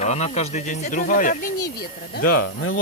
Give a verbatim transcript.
Она каждый день другая. Это направление ветра, да? Да.